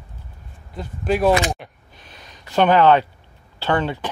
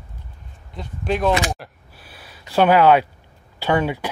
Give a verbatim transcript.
This big old, somehow I turned the